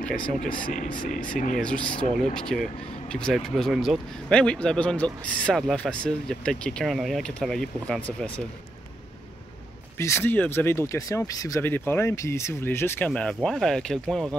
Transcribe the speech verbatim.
l'impression que c'est niaiseux cette histoire-là, puis que, puis que vous avez plus besoin de nous autres. Ben oui, vous avez besoin de nous autres. Si ça a de l'air facile, il y a peut-être quelqu'un en arrière qui a travaillé pour rendre ça facile. Puis si vous avez d'autres questions, puis si vous avez des problèmes, puis si vous voulez juste comme voir à quel point on